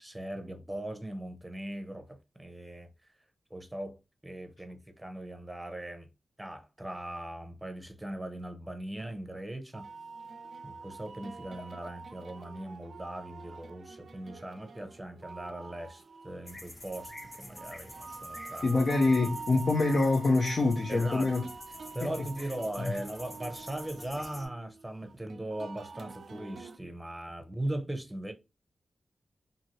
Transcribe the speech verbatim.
Serbia, Bosnia e Montenegro, cap- e poi stavo eh, pianificando di andare, ah, tra un paio di settimane vado in Albania, in Grecia, e poi stavo pianificando di andare anche in Romania, in Moldavia, in Bielorussia, quindi sai, a me piace anche andare all'est, eh, in quei posti che magari non sono Sì, stato. magari un po' meno conosciuti, cioè un po' meno... Esatto, però ti dirò, eh, la Va- Varsavia già sta mettendo abbastanza turisti, ma Budapest invece...